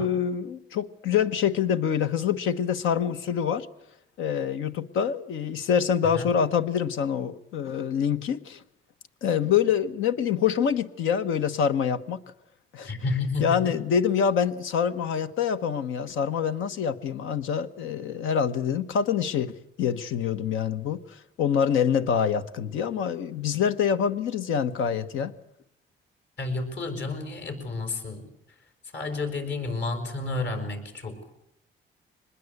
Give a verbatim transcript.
Ee, Çok güzel bir şekilde böyle hızlı bir şekilde sarma usulü var ee, YouTube'da. Ee, istersen daha Aha. sonra atabilirim sana o e, linki. Ee, böyle ne bileyim hoşuma gitti ya böyle sarma yapmak. Yani dedim ya ben sarma hayatta yapamam ya. Sarma ben nasıl yapayım? Anca e, herhalde dedim kadın işi diye düşünüyordum yani bu. Onların eline daha yatkın diye ama bizler de yapabiliriz yani gayet ya. Ya yapılır canım, niye yapılmasın? Sadece dediğin gibi mantığını öğrenmek çok